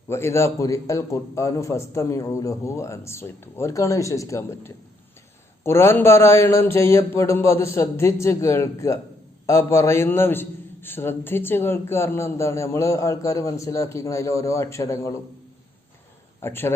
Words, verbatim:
വ ഇദാ ഖുരിഅൽ ഖുർആനു ഫസ്തമിഉ ലഹു വഅൻസിതു. അവർക്കാണ് വിശ്വസിക്കാൻ പറ്റുക. ഖുർആൻ പാരായണം ചെയ്യപ്പെടുമ്പോൾ അത് ശ്രദ്ധിച്ച് കേൾക്കുക. ആ പറയുന്ന വിശ ശ്രദ്ധിച്ച് കേൾക്കുക പറഞ്ഞാൽ എന്താണ്? നമ്മൾ ആൾക്കാർ മനസ്സിലാക്കിക്കണം അതിൽ ഓരോ അക്ഷരങ്ങളും അക്ഷര